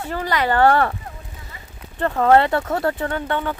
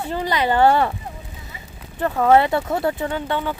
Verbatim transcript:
用来了，这好爱的口头就能当了。